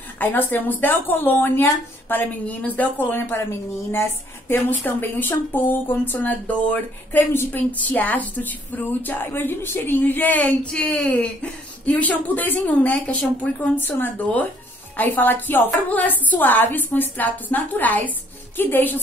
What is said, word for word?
Aí nós temos Del Colônia para meninos, Del Colônia para meninas. Temos também o shampoo, condicionador, creme de pentear de tutti-frutti. Ai, imagina o cheirinho, gente! E o shampoo dois em um, né? Que é shampoo e condicionador. Aí fala aqui, ó, fórmulas suaves com extratos naturais que deixam